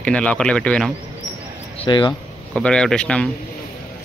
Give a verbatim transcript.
కింద లాకర్లో పెట్టిపోయినాం. సో ఇక కొబ్బరికాయ కొట్టేసినాం.